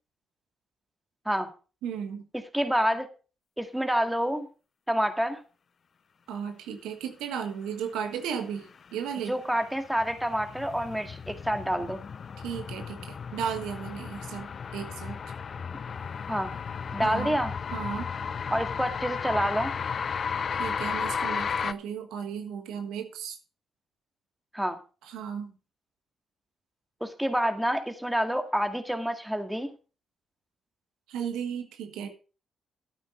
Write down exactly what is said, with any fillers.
हाँ। हम्म। इसके बाद इसमें डालो टमाटर। आ, ठीक है, कितने डालूंगी? जो काटे थे अभी, ये वाले? जो काटे सारे टमाटर और मिर्च एक साथ डाल दो। ठीक है ठीक है, डाल दिया मैंने ये सब एक साथ। हाँ डाल हाँ। दिया। हाँ। और इसको अच्छे से चला लो। ठीक है, मैं इसको मिक्स कर रही हूँ और ये हो गया मिक्स। हाँ। हाँ। उसके बाद ना इसमें डालो आधी चम्मच हल्दी। हल्दी, ठीक है।